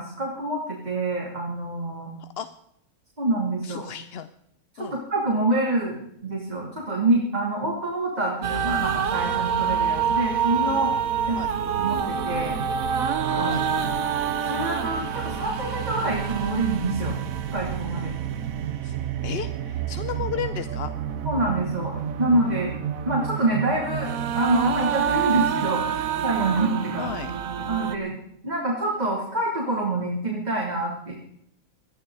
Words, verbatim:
資格持ってて、あのあ、そうなんですよ。すごいな。ちょっとうん。深く揉めるんですよ。ちょっとにあの、オートモーターっていうのがなんか最初に取れるやつで、次のやはい。つ持ってて、あの、それだと多分さんぜんメートルぐらい登れるんですよ。深いとこまで。え、そんな潜れるんですか？そうなんですよ。なので、まあちょっとね、だいぶ、あの、お腹痛くるんですけど、最後の一手が。はい。なので、なんかちょっと深いところもね、行ってみたいなって